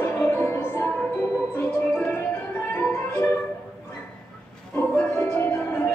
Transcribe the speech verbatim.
(no speech)